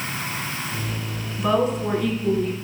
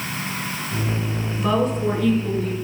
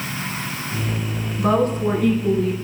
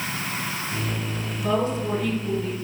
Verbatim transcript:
Both were equally